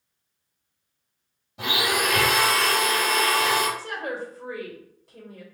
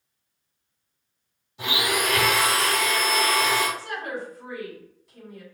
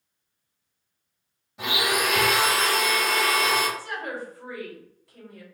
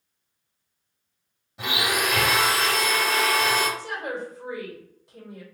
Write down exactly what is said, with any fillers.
Except they're free. Give me a